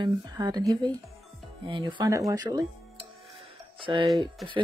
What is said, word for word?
hard and heavy, and you'll find out why shortly. So the first